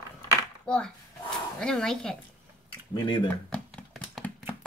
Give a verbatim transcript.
Oh, I don't like it. Me neither.